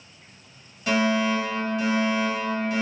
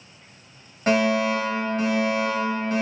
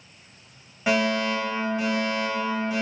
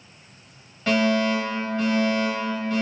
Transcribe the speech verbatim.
(no speech)